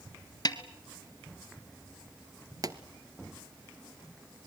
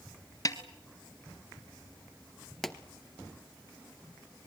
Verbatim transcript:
(no speech)